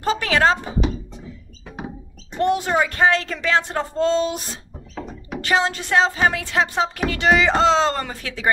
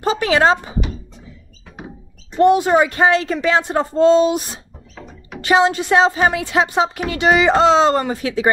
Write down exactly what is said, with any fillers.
Popping it up. Walls are okay, you can bounce it off walls. Challenge yourself, how many taps up can you do? Oh, and we've hit the ground.